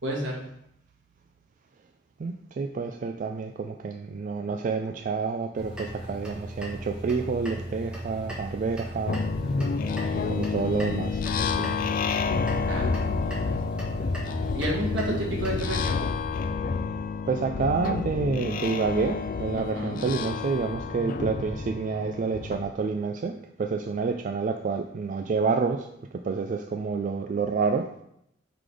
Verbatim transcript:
Puede ser. Mm, Sí, puede ser también como que no, no se ve mucha agua, pero pues acá digamos si hay mucho frijol, lenteja, arveja, eh, todo lo demás. ¿Y algún plato típico de tu región? Pues acá de, de Ibagué, en la región tolimense, digamos que el plato insignia es la lechona tolimense, que pues es una lechona la cual no lleva arroz, porque pues ese es como lo, lo raro,